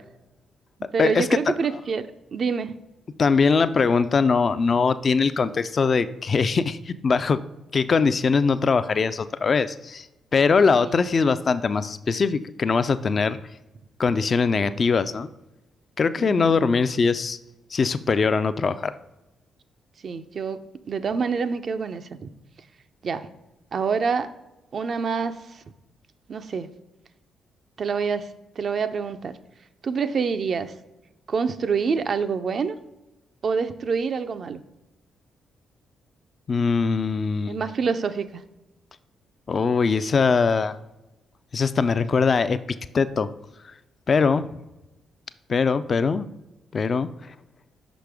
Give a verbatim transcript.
Pero Eh, yo Es que creo que ta- prefiero, dime. también la pregunta no, no tiene el contexto de que bajo qué condiciones no trabajarías otra vez. Pero la otra sí es bastante más específica, que no vas a tener condiciones negativas, ¿no? Creo que no dormir sí es, sí es superior a no trabajar. Sí, yo de todas maneras me quedo con esa. Ya, ahora una más, no sé, te la voy a, te la voy a preguntar. ¿Tú preferirías construir algo bueno o destruir algo malo? Es Mm, más filosófica. uy, esa, esa hasta me recuerda a Epicteto. Pero, pero, pero, pero.